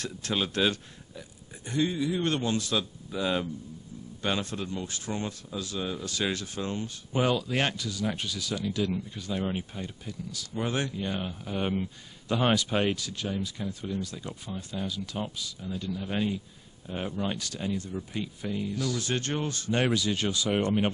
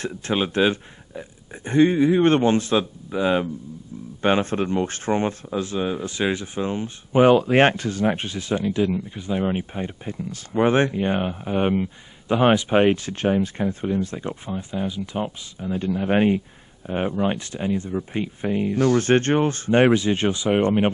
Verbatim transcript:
t till it did. Who who were the ones that um, benefited most from it as a, a series of films? Well, the actors and actresses certainly didn't, because they were only paid a pittance. Were they? Yeah. Um, the highest paid, Sid James, Kenneth Williams, they got five thousand tops, and they didn't have any uh, rights to any of the repeat fees. No residuals? No residuals. So I mean,